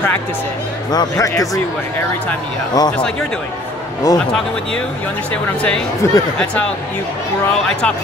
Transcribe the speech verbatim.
Practice it. No, practice. Every way, every time you yell. Uh-huh. Just like you're doing. Uh-huh. I'm talking with you, you understand what I'm saying? That's how you grow. I talk